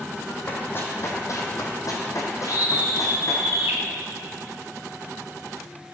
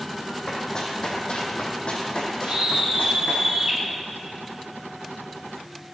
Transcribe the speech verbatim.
(no speech)